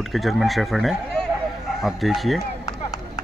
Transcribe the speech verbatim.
के German shepherd है, आप देखिए।